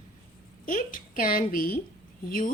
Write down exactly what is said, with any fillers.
It can be used